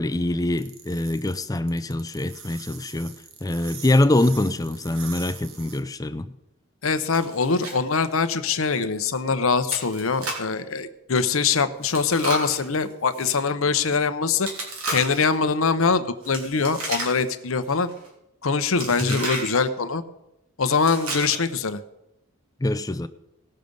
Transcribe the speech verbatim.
iyiliği e, göstermeye çalışıyor, etmeye çalışıyor. E, bir arada onu konuşalım seninle. Merak ettim görüşlerini. Evet abi olur. Onlar daha çok şeyle göre insanlar rahatsız oluyor. Ee, gösteriş yapmış olsa bile olmasa bile insanların böyle şeyler yapması kendileri yanmadığından bir anda dokunabiliyor. Onları etkiliyor falan. Konuşuruz. Bence de bu da güzel konu. O zaman görüşmek üzere. Görüşürüz.